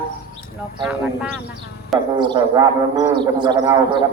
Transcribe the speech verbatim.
รอพระวัดบ้านนะคะ